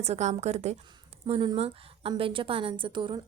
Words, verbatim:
काम करते. म्हणून मग आंब्यांच्या पानांचं तोरण